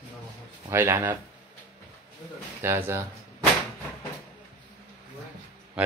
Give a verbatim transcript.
وهي العنب تازة.